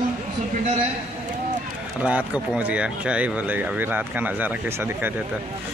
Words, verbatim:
रात को पहुंच गया, क्या ही बोलेगा। अभी रात का नज़ारा कैसा दिखाई देता है।